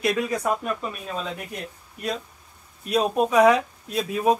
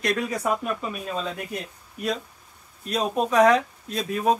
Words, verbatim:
Cable के साथ में आपको मिलने वाला है। देखिए ये ये ओप्पो का है, ये वीवो